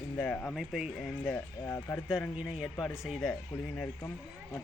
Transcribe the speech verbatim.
இந்த அமைப்பை இந்த கருத்தரங்கினை ஏற்பாடு செய்த குழுவினருக்கும்